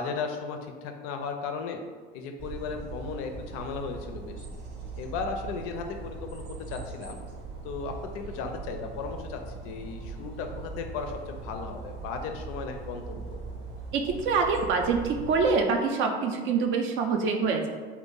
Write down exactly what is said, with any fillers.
Budget আর সময় ঠিকঠাক না হওয়ার কারণে এই যে পরিবারের ভ্রমণে একটু ঝামেলা হয়েছিল বেশ। এবার আসলে নিজের হাতে পরিকল্পনা করতে চাচ্ছিলাম। তো আপনার থেকে একটু জানতে চাই বা পরামর্শ চাচ্ছি যে এই শুরুটা কোথা থেকে করা সবচেয়ে ভালো হবে? বাজেট, সময় নাকি গন্তব্য? এক্ষেত্রে আগে বাজেট ঠিক করলে বাকি সবকিছু কিন্তু বেশ সহজেই হয়ে যায়।